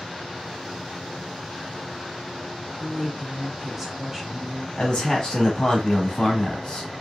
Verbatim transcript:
I was hatched in the pond beyond the farmhouse.